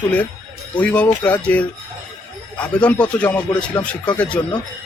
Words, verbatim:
স্কুলের অভিভাবকরা যে আবেদনপত্র জমা করেছিলাম শিক্ষকের জন্য